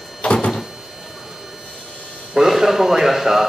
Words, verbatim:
ご乗車の方がありました。